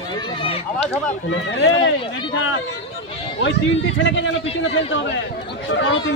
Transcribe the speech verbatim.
ওই তিনটে ছেলেকে যেন পিছনে ফেলতে হবে।